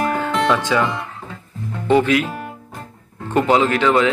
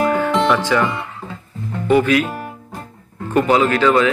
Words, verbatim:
আচ্ছা ও ভি খুব ভালো গিটার বাজায়।